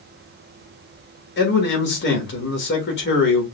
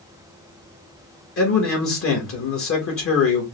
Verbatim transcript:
Edwin M. Stanton, the Secretary of